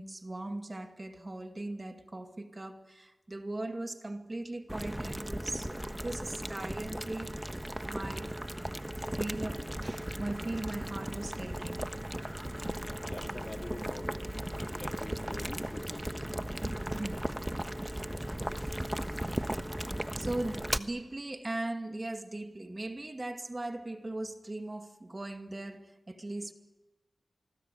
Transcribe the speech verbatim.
Its warm jacket holding that coffee cup. The world was completely quiet, and this it was silently my feel of my feel my heart was taking. That's probably how that feels for you So deeply, and yes, deeply. Maybe that's why the people was dream of going there at least